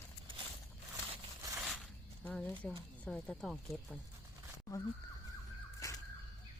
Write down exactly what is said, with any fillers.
เอาแล้วจะซอยตะทองเก็บก่อน